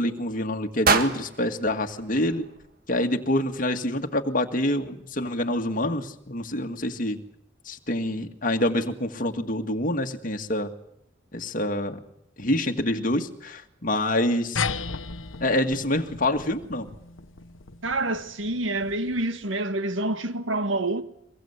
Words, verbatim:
ali com o vilão que é de outra espécie da raça dele, que aí depois no final ele se junta para combater, se eu não me engano, os humanos. Eu não sei, eu não sei se, se tem ainda é o mesmo confronto do, do um, né? Se tem essa, essa rixa entre eles dois, mas é, é disso mesmo que fala o filme? Não. Cara, sim, é meio isso mesmo. Eles vão tipo para uma outra